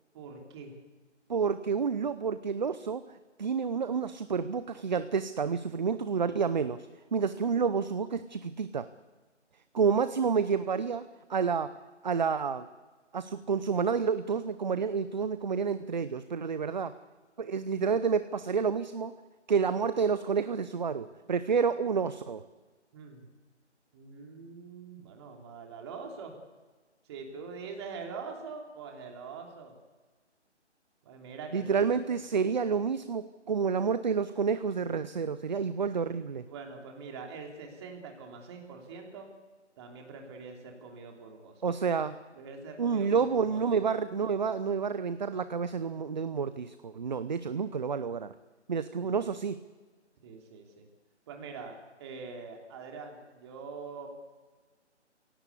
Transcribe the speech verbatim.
¿Por qué? Porque, un lo, porque el oso tiene una, una super boca gigantesca, mi sufrimiento duraría menos. Mientras que un lobo, su boca es chiquitita. Como máximo me llevaría a la, a la, a su, con su manada y, lo, y, todos me comerían, y todos me comerían entre ellos. Pero de verdad, es, literalmente me pasaría lo mismo que la muerte de los conejos de Subaru. Prefiero un oso. Mm. Mm, bueno, al oso. Si tú dices el oso, pues el oso. Pues mira que literalmente sería lo mismo como la muerte de los conejos de Re:Zero. Sería igual de horrible. Bueno, pues mira, el sesenta coma seis por ciento también prefería ser comido por oso. O sea, un lobo no me, va, no, me va, no me va a reventar la cabeza de un, de un mordisco. No, de hecho, nunca lo va a lograr. Mira, es que un oso sí. Sí, sí, sí. Pues mira, eh, Adrián, yo